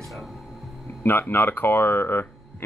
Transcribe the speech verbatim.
So. Not not a car or